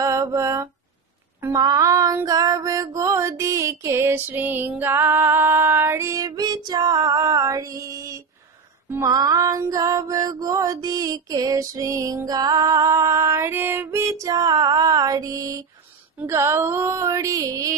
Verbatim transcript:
मांगब गोदी के श्रृंगारी बिचारी, मांगब गोदी के श्रृंगार बिचारी, गौरी